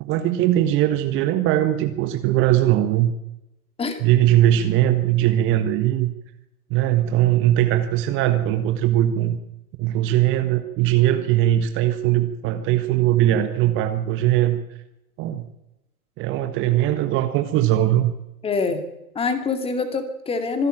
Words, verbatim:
Agora que quem tem dinheiro hoje em dia nem paga muito imposto aqui no Brasil, não, né? Vive de investimento, de renda aí, né? Então não tem carteira assinada, então não contribui com imposto de renda. O dinheiro que rende está em fundo, está em fundo imobiliário que não paga imposto de renda. Então, é uma tremenda de uma confusão, viu? É. Ah, inclusive eu tô querendo